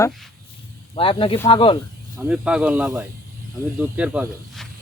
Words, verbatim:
ভাই আপনার কি পাগল? আমি পাগল না ভাই, আমি দুঃখের পাগল।